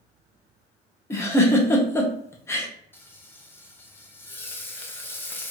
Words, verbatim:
(no speech)